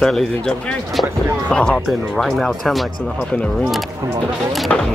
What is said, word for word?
There, ladies and gentlemen, I'll hop in right now. ten likes and I'll hop in a ring.